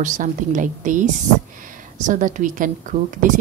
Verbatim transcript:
or something like this so that we can cook. This